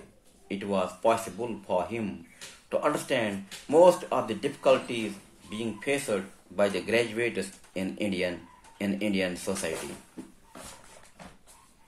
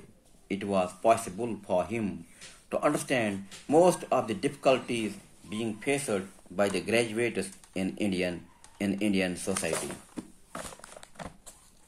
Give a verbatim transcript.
it was possible for him to understand most of the difficulties being faced by the graduates in Indian in Indian society.